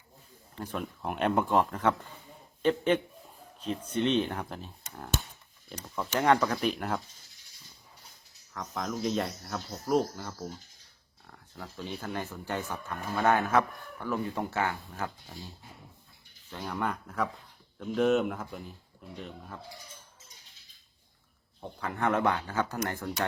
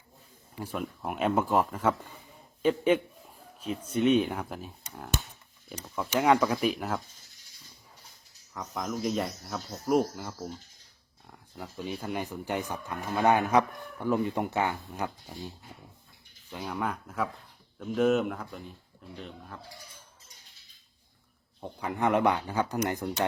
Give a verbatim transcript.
ในส่วนของแอมประกอบนะครับ เอฟ เอ็กซ์ ขีดซีรีส์นะครับตอนนี้แอมประกอบใช้งานปกตินะครับขับปลาลูกใหญ่ๆนะครับหกลูกนะครับผมสำหรับตัวนี้ท่านใดสนใจสอบถามเข้ามาได้นะครับพัดลมอยู่ตรงกลางนะครับตอนนี้สวยงามมากนะครับเดิมๆนะครับตัวนี้เดิมๆนะครับ หกพันห้าร้อย บาทนะครับท่านไหนสนใจ